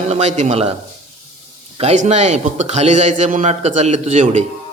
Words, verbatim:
चांगलं माहिती आहे मला. काहीच नाही, फक्त खाली जायचं आहे म्हणून नाटकं चालले तुझे एवढे.